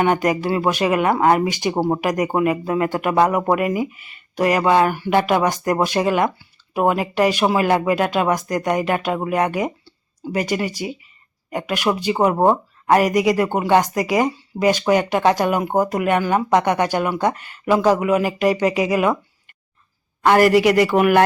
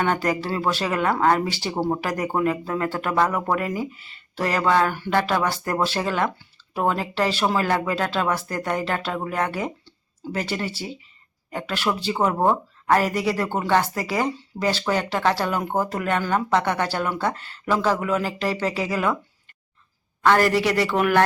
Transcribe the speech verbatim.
বানাতে একদমই বসে গেলাম। আর মিষ্টি কুমড়োটা দেখুন একদম এতটা ভালো পড়েনি। তো এবার ডাটা বাছতে বসে গেলাম। তো অনেকটাই সময় লাগবে ডাটা বাছতে, তাই ডাটাগুলি আগে বেছে নিচ্ছি। একটা সবজি করব। আর এদিকে দেখুন গাছ থেকে বেশ কয়েকটা কাঁচা লঙ্কা তুলে আনলাম, পাকা কাঁচা লঙ্কা। লঙ্কাগুলো অনেকটাই পেকে গেল। আর এদিকে দেখুন